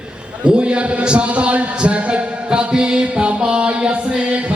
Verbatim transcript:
ഉയർച്ച താഴ്ചകൾക്കതീതമായ സ്നേഹ